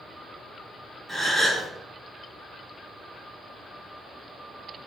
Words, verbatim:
(no speech)